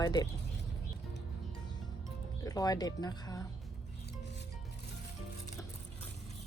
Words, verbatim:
รอยเด็ดรอยเด็ดนะคะ